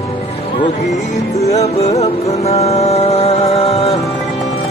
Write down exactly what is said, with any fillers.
वो गीत अब अपना